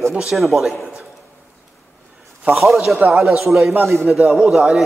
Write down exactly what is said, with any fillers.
Bu seni bola edi. فخرجت على سليمان بن داود عليه